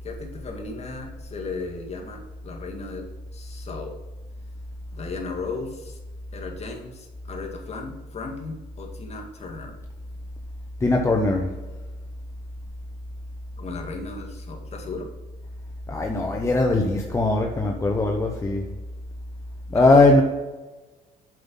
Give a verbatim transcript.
¿Qué artista femenina se le llama la reina del soul? Diana Ross, Etta James, Aretha Franklin o Tina Turner. Tina Turner. Como la reina del soul, ¿estás seguro? Ay no, ella era del disco, ahora que me acuerdo, algo así. Ay no.